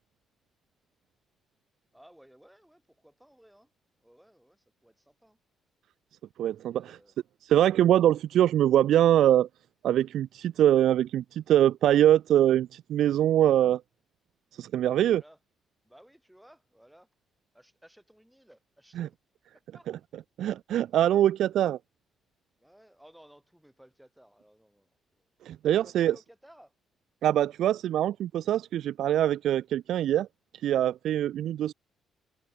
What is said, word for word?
Ah ouais, ouais, ouais, pourquoi pas en vrai, hein. Ouais, ouais, ouais, ouais, ça pourrait être sympa, hein. Ça pourrait être sympa. C'est c'est vrai que moi, dans le futur, je me vois bien euh, avec une petite, euh, avec une petite euh, paillote, euh, une petite maison. Euh, ce serait merveilleux. Voilà. Bah oui, tu vois, voilà. Ach- achetons une île. Ach- Allons au Qatar. Bah ouais. Oh non, non, tout, mais pas le Qatar. Alors non, non, non. Tu D'ailleurs, vas pas c'est aller au Qatar? ah bah tu vois, c'est marrant que tu me poses ça parce que j'ai parlé avec euh, quelqu'un hier qui a fait euh, une ou deux